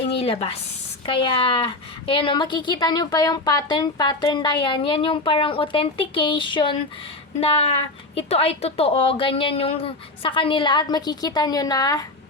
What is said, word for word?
inilabas. Kaya, ayan o, makikita nyo pa yung pattern-pattern na yan. Yan yung parang authentication na ito ay totoo. Ganyan yung sa kanila at makikita nyo na